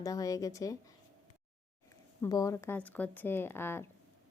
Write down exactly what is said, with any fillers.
আলাদা হয়ে গেছে। বর কাজ করছে আর